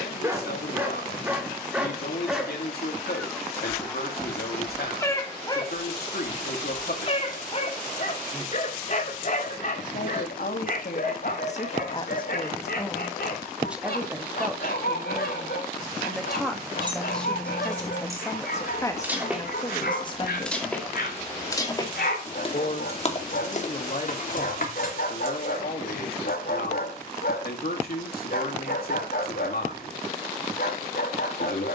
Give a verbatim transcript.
He's only to get into a coach and traverse his own town, to turn the street into a puppet show. Has always created a secret atmosphere of his own, which everybody felt that came near him, and the talk which that human presence had somewhat suppressed was now fully suspended. For, having the light of thought, the will always is phenomenal, and virtue subordinates it to the mind.